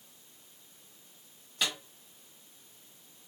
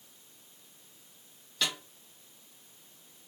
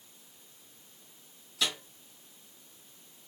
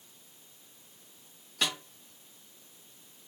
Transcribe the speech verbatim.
(no speech)